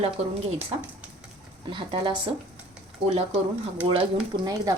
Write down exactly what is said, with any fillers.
ओला करून घ्यायचा आणि हाताला असं ओला करून हा गोळा घेऊन पुन्हा एकदा